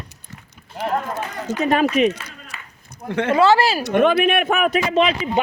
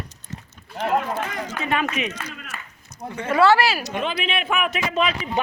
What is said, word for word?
এটার নাম কি? রবিন। রবিনের পাও থেকে বলটি